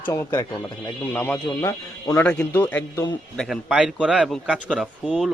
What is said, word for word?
চমৎকার একটা ওড়না, দেখেন একদম নামাজি ওড়না। ওড়নাটা কিন্তু একদম দেখেন পাইর করা এবং কাজ করা, ফুল